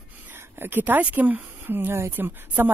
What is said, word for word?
китайским этим самолетом.